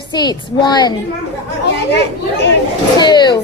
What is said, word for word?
Seats. One, two.